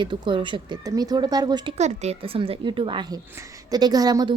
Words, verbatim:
तू करू शकते. तर मी थोडंफार गोष्टी करते. तर समजा यूट्यूब आहे तर ते घरामधून